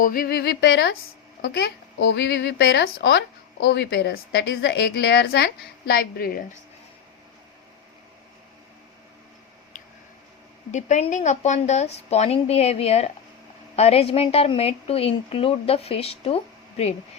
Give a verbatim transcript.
oviviviparous, okay, oviviviparous or oviparous, that is the egg layers and live breeders. Depending upon the spawning behavior, arrangement are made to include the fish to breed.